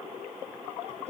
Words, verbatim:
(no speech)